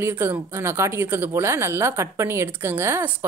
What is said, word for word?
இருக்கிறது நான் காட்டி இருக்கிறது போல் நல்லா கட் பண்ணி எடுத்துக்கோங்க.